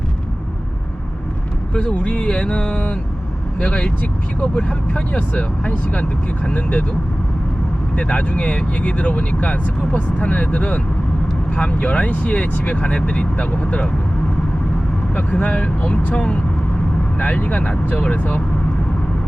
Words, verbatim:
그래서 우리 애는 내가 일찍 픽업을 한 편이었어요. 한 시간 늦게 갔는데도. 근데 나중에 얘기 들어보니까 스쿨버스 타는 애들은 밤 열한 시에 집에 간 애들이 있다고 하더라고요. 그러니까 그날 엄청 난리가 났죠. 그래서